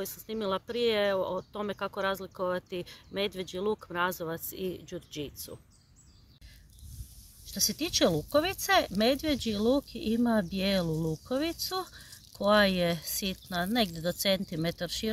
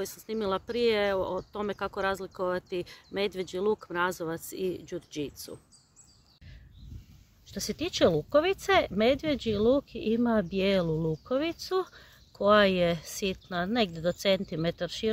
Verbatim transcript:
koji sam snimila prije o tome kako razlikovati medvjeđi luk, mrazovac i đurđicu. Što se tiče lukovice, medvjeđi luk ima bijelu lukovicu koja je sitna, negdje do centimetar široka.